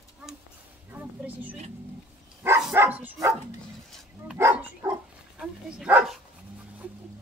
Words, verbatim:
Vamos, vamos, Preci Sui. Preci Sui. Vamos, Preci Sui. Vamos, Preci Sui.